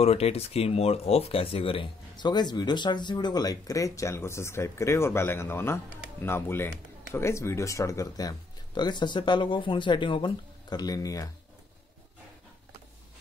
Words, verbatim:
Rotate screen mode of कैसे करें। So guys video start से वीडियो को लाइक करें, चैनल को सब्सक्राइब करें और बेल आइकन दबाना ना भूलें। सो गाइस वीडियो स्टार्ट करते हैं। तो गाइस सबसे पहले को फोन की सेटिंग ओपन कर लेनी है।